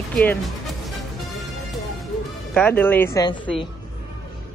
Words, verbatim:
Cadê a licença?